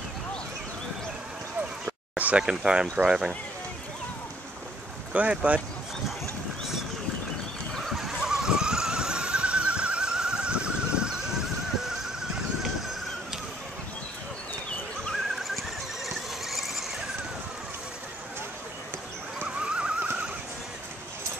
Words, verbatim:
Second time driving. Go ahead, bud.